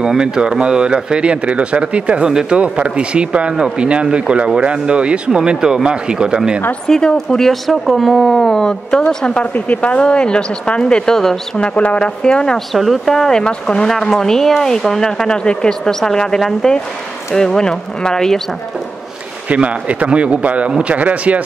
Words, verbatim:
Momento armado de la feria entre los artistas donde todos participan opinando y colaborando, y es un momento mágico también. Ha sido curioso cómo todos han participado en los stands de todos, una colaboración absoluta, además con una armonía y con unas ganas de que esto salga adelante, eh, bueno, maravillosa. Gemma, estás muy ocupada, muchas gracias.